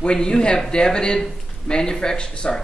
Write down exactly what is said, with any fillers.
When you have debited manufacturer, sorry,